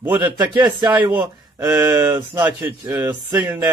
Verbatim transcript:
буде таке сяйво, е, значить, е, сильне.